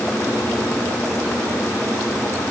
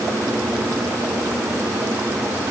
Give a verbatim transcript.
(no speech)